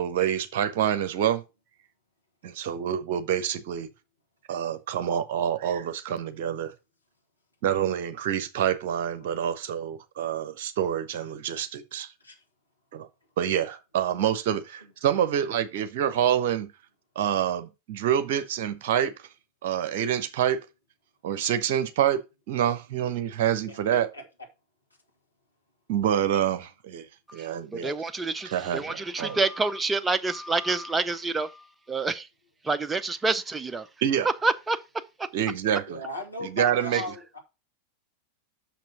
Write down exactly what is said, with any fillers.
lays pipeline as well. And so we'll, we'll basically uh, come all, all, all of us come together, not only increase pipeline, but also uh, storage and logistics. But yeah, uh, most of it, some of it, like if you're hauling uh, drill bits and pipe, uh, eight inch pipe or six inch pipe, no, you don't need Hazy for that. But uh, yeah, yeah, But yeah. they want you to treat they want you to treat that coated shit like it's like it's like it's you know uh, like it's extra special to you though. Yeah, exactly. You gotta make it.